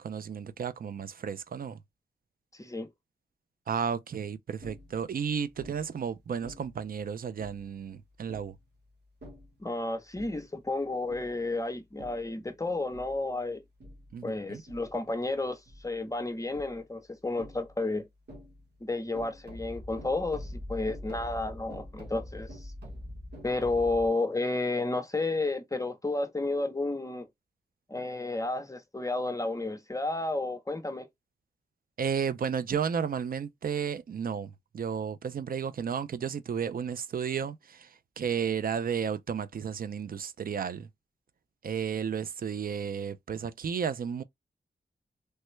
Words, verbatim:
conocimiento queda como más fresco, ¿no? Sí, sí. Ah, ok, perfecto. ¿Y tú tienes como buenos compañeros allá en, en la U? Ah, sí, supongo, eh, hay, hay de todo, ¿no? Hay, Ujú. pues los compañeros eh, van y vienen, entonces uno trata de, de llevarse bien con todos y pues nada, ¿no? Entonces, pero eh, no sé, pero tú has tenido algún, eh, has estudiado en la universidad o cuéntame. Eh, bueno, yo normalmente no. Yo pues siempre digo que no, aunque yo sí tuve un estudio que era de automatización industrial. Eh, lo estudié pues aquí hace mucho